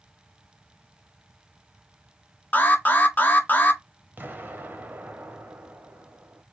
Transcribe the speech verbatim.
(no speech)